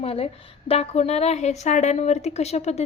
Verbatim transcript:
मला दाखवणार आहे साड्यांवरती कशा पद्धतीने